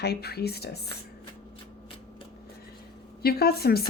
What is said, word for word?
High Priestess. You've got some